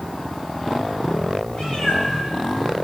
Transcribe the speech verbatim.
(no speech)